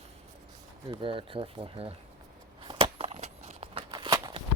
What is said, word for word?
Be very careful here.